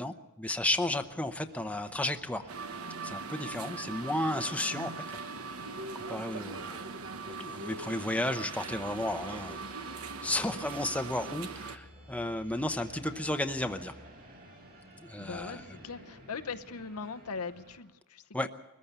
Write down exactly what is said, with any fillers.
Non, mais ça change un peu en fait dans la trajectoire. C'est un peu différent, c'est moins insouciant en fait, comparé aux, aux mes premiers voyages où je partais vraiment, alors là, sans vraiment savoir où. Euh, maintenant c'est un petit peu plus organisé on va dire. Bah ouais, Euh, c'est clair. Bah oui, parce que maintenant, tu as l'habitude, tu sais ouais,